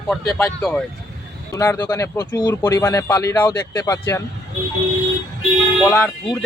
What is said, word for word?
করতে বাধ্য হয়েছে। ওনার দোকানে প্রচুর পরিমাণে পালিরাও দেখতে পাচ্ছেন, কলার থুর